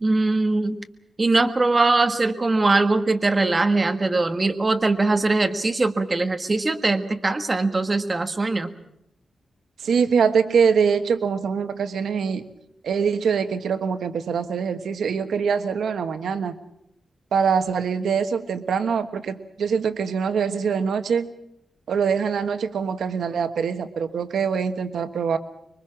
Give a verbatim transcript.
Mm, ¿y no has probado hacer como algo que te relaje antes de dormir o tal vez hacer ejercicio porque el ejercicio te, te cansa, entonces te da sueño? Sí, fíjate que de hecho, como estamos en vacaciones, y he dicho de que quiero como que empezar a hacer ejercicio y yo quería hacerlo en la mañana para salir de eso temprano, porque yo siento que si uno hace ejercicio de noche o lo deja en la noche, como que al final le da pereza, pero creo que voy a intentar probar.